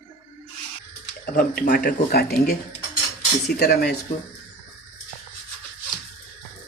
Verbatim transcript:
अब हम टमाटर को काटेंगे इसी तरह। मैं इसको